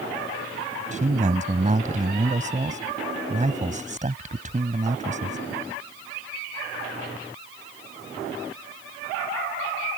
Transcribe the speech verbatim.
Two guns were mounted on windowsills, rifles stacked between the mattresses.